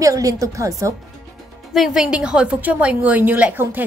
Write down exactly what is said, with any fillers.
miệng liên tục thở dốc. Vinh Vinh định hồi phục cho mọi người nhưng lại không thể